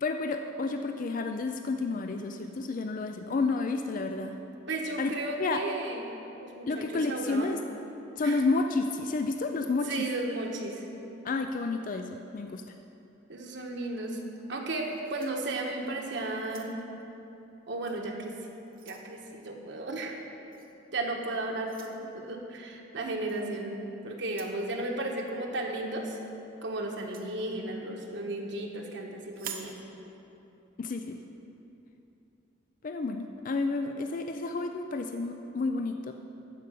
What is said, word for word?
Pero, pero, oye, ¿por qué dejaron de descontinuar eso, cierto? Eso ya no lo hacen. Oh, no he visto, la verdad. Pues yo Ahorita, creo mira, que lo que creo que se coleccionas ahorraron. son los mochis. ¿Sí has visto los Sí, mochis? los mochis. Ay, qué bonito eso. Me gusta. Esos son lindos. Aunque, pues no sé, a mí me parecía. O bueno, ya crecí. Ya crecí, yo puedo hablar. Ya no puedo hablar por la generación. Porque, digamos, ya no me parece como tan lindos como los alienígenas, los, los ninjitas que antes se ponían. Sí, sí. Pero bueno, a mí me- ese, ese Hobbit me parece muy bonito.